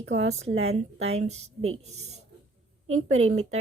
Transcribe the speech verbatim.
equals length times base. In perimeter,